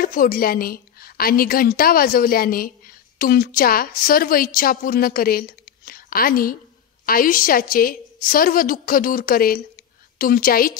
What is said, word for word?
फोडल्याने आणि घंटा वाजवल्याने तुमच्या सर्व इच्छा पूर्ण करेल आणि आयुष्याचे सर्व दुःख दूर करेल. तुमच्या इच्छा